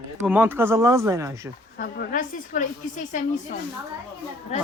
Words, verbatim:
Bu mantı kazalarınız ne yani şu? Burası iki yüz seksen bin son.